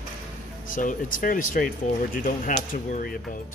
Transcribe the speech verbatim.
So it's fairly straightforward. You don't have to worry about